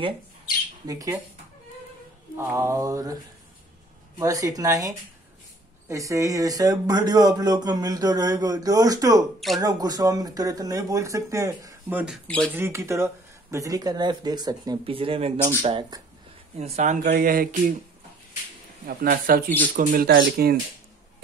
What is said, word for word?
देखिए, और बस इतना ही। ऐसे ही ऐसे वीडियो आप लोग को मिलता रहेगा दोस्तों। अर्नब गोस्वामी की तरह तो नहीं बोल सकते हैं, बट बजरी की तरह। बजरी का लाइफ देख सकते हैं, पिंजरे में एकदम पैक। इंसान का यह है कि अपना सब चीज उसको मिलता है, लेकिन